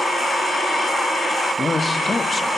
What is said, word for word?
Where stops?